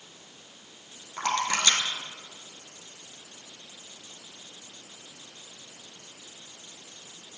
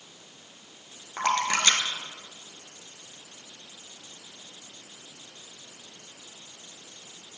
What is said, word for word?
(no speech)